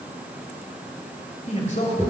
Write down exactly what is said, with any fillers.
Example